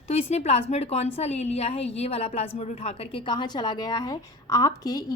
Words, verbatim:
तो इसने प्लाज्मिड कौन सा ले लिया है, ये वाला प्लाज्मिड उठा करके कहाँ चला गया है, आपके